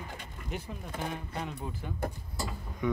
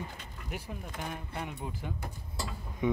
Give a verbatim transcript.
This one the pan, panel boot, sir.